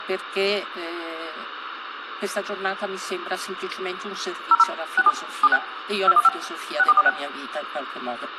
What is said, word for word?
perché eh, questa giornata mi sembra semplicemente un servizio alla filosofia e io alla filosofia devo la mia vita in qualche modo.